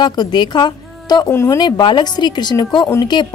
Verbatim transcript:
को देखा तो उन्होंने बालक श्री कृष्ण को उनके